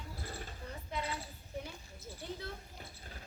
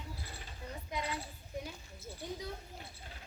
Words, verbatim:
ನಮಸ್ಕಾರ ಅನಿಸುತ್ತೇನೆ. ಇಂದು